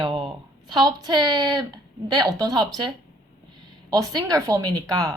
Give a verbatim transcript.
어, 사업체인데 어떤 사업체? 어, 싱글 폼이니까